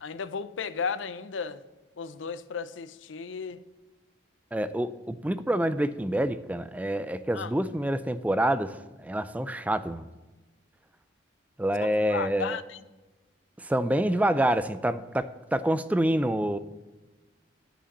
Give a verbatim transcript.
Ainda vou pegar ainda os dois pra assistir. É, o, o único problema de Breaking Bad, cara, é, é que as ah. duas primeiras temporadas, elas são chatas, mano. Ela são é... devagar, né? São bem devagar, assim, tá, tá, tá construindo